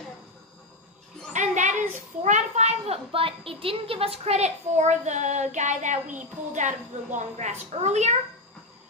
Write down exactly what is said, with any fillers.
And that is four out of five, but it didn't give us credit for the guy that we pulled out of the long grass earlier.